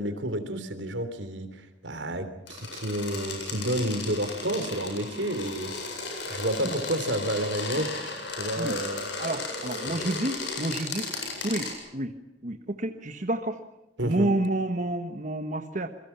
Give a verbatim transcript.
Les cours et tout, c'est des gens qui, bah, qui, qui, qui donnent de leur temps, c'est leur métier. Et je vois pas pourquoi ça va le régler. Euh... Alors, alors, moi je dis, moi je dis, oui, oui, oui, ok, je suis d'accord. Mm-hmm. Mon, mon, mon, mon master